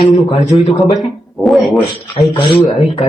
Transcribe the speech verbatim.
એનું ઘર જોયું તો ખબર છે? ઓય ઓય અહીં કરું અહીં